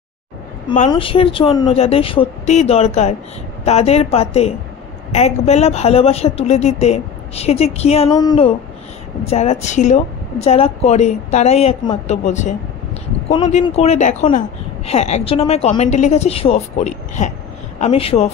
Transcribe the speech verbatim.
মানুষের জন্য যাদের সত্যিই দরকার তাদের পাতে একবেলা ভালোবাসা তুলে দিতে সে যে কী আনন্দ, যারা ছিল যারা করে তারাই একমাত্র বোঝে। কোনো দিন করে দেখো না। হ্যাঁ, একজন আমায় কমেন্টে লিখেছে শো অফ করি। হ্যাঁ, আমি শো অফ